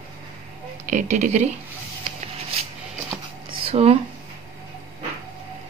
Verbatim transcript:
eighty degree. So